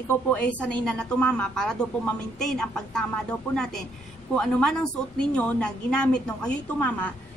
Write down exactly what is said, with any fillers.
ikaw po ay sanay na natumama para daw po ma-maintain ang pagtama daw po natin. Kung ano man ang suot ninyo na ginamit nung kayo'y tumama,